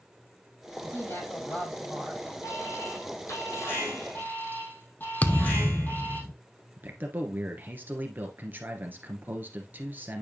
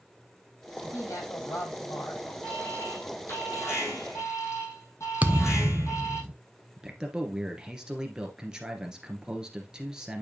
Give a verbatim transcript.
He's not gonna rob the bar. Picked up a weird, hastily built contrivance composed of two semi